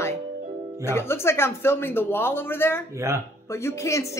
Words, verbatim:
Yeah. Like it looks like I'm filming the wall over there. Yeah. But you can't see.